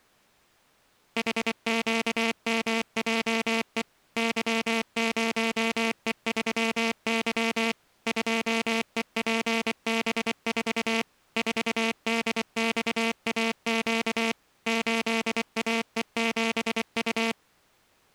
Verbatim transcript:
(no speech)